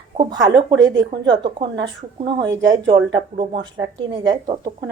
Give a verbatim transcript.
খুব ভালো করে দেখুন, যতক্ষণ না শুকনো হয়ে যায়, জলটা পুরো মশলা টেনে যায়, ততক্ষণ